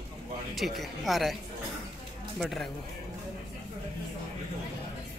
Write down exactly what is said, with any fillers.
ठीक है, आ रहा है, बढ़ रहा है वो।